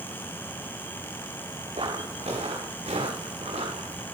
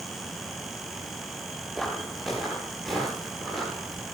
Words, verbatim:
(no speech)